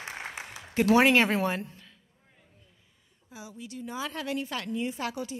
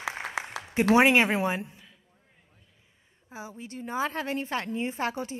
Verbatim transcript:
Good morning, everyone. Uh, we do not have any fa- new faculty